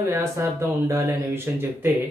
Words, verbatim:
వ్యాసార్థం ఉండాలి అనే విషయం చెప్తే